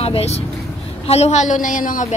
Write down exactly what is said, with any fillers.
Mga besh. Halo-halo na yan mga besh.